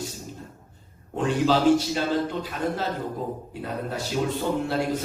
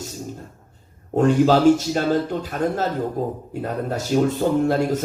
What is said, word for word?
있습니다. 오늘 이 밤이 지나면 또 다른 날이 오고, 이날은 다시 올 수 없는 날이